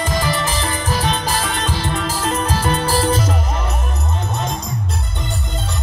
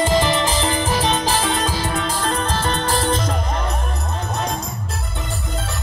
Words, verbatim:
(no speech)